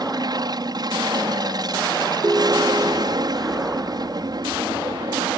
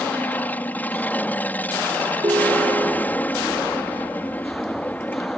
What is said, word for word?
(no speech)